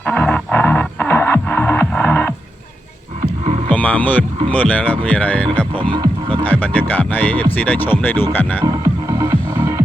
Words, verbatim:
ก็มามืดมืดแล้วครับมีอะไรนะครับผมก็ถ่ายบรรยากาศให้ เอฟ ซี ได้ชมได้ดูกันนะ